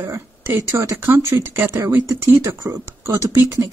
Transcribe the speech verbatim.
They tour the country together with the theatre group, go to picnics